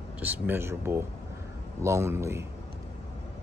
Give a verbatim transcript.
just miserable, lonely,